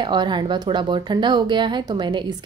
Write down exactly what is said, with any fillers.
और हांडवा थोड़ा बहुत ठंडा हो गया है तो मैंने इसके